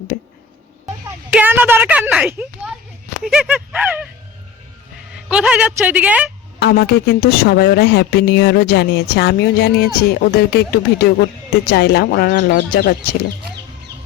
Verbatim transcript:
কেন দরকার নাই? কোথায় যাচ্ছ ওইদিকে? আমাকে কিন্তু সবাই ওরা হ্যাপি নিউ ইয়ারও জানিয়েছে, আমিও জানিয়েছি। ওদেরকে একটু ভিডিও করতে চাইলাম, ওরা না লজ্জা পাচ্ছিল।